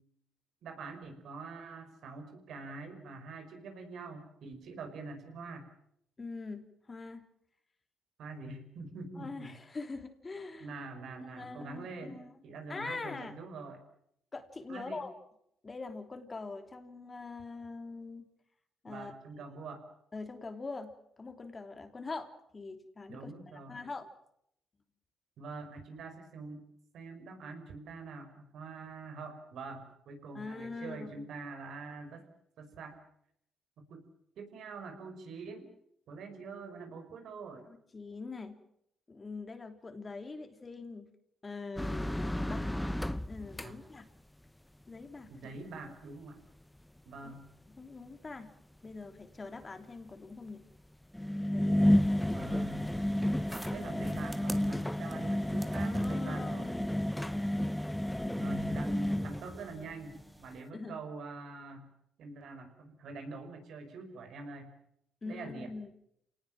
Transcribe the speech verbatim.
Đáp án thì có sáu chữ cái và hai chữ ghép với nhau. Thì chữ đầu tiên là chữ hoa. Ừm, hoa. Hoa gì? Hoa. Nào, nào, nào, cố gắng lên. Hoa. Chị đã dừng hai câu chị À! đúng rồi. Cậu chị Hoa nhớ gì? rồi. Đây là một con cờ trong ờ, ờ, Vâng, trong cờ vua. ở trong cờ vua có một con cờ gọi là quân hậu thì đó như câu trả Đúng lời là rồi. hoa hậu. Vâng, chúng ta sẽ xem, xem đáp án của chúng ta là hoa hậu. Vâng, cuối cùng là người À. chơi chúng ta đã rất xuất sắc. Và cuộc tiếp theo là câu chín. Cố lên chị ơi, còn là bốn phút thôi. Câu chín này. Ừ, đây là cuộn giấy vệ sinh. Ờ, ừ, giấy bạc. Giấy bạc. Giấy bạc đúng không ạ? Vâng. Không đúng ta. Bây giờ phải chờ đáp án thêm có đúng không nhỉ? Đây là giấy bạc. Làm tốt rất là nhanh. Và đến với câu uh, xem ra là hơi đánh đố người chơi chút của em đây. Đây là gì ạ?